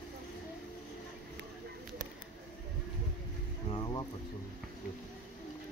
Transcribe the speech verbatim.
А лапа все.